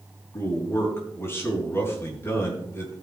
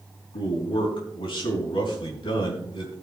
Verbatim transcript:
rule work was so roughly done that